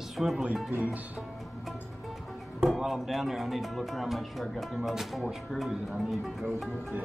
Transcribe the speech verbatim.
Swivelly piece. While I'm down there, I need to look around and make sure I got them other four screws that I need to go with this.